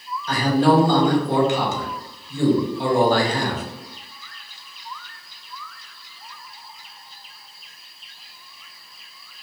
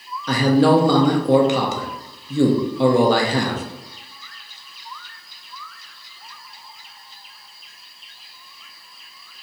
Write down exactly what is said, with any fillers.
I have no mama or papa. You are all I have.